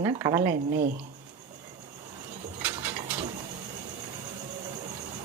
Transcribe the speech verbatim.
கடலை எண்ணெய்,